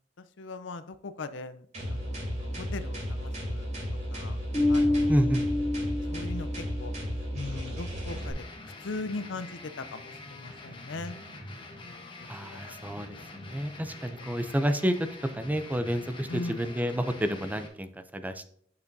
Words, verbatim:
私は、まあ、どこかで、あの、ホテルを探すとかあるうんうん。そういうの結構、うーん、どこかで苦痛に感じてたかもしれませんね。ああ、そうですよね。確かにこう忙しい時とかね、こう連続して自うん。分で、ま、ホテルも何軒か探し